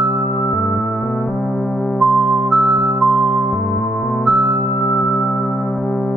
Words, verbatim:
(no speech)